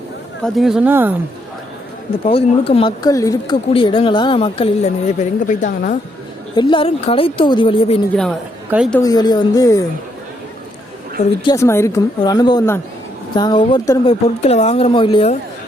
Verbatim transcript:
பார்த்தீங்கன்னு சொன்னால் இந்த பகுதி முழுக்க மக்கள் இருக்கக்கூடிய இடங்களாக மக்கள் இல்லை. நிறைய பேர் எங்கே போயிட்டாங்கன்னா எல்லோரும் கடைத்தொகுதி வழியாக போய் நிற்கிறாங்க. கடைத்தொகுதி வழியாக வந்து ஒரு வித்தியாசமாக இருக்கும், ஒரு அனுபவம் தான். நாங்கள் ஒவ்வொருத்தரும் போய் பொருட்களை வாங்குகிறோமோ இல்லையோ